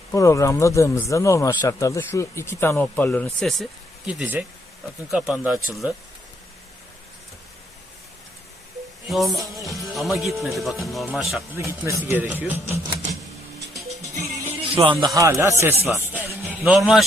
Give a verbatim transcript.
programladığımızda normal şartlarda şu iki tane hoparlörün sesi gidecek. Bakın kapandı, açıldı. Normal ama gitmedi, bakın normal şartlarda gitmesi gerekiyor. Şu anda hala ses var. Normal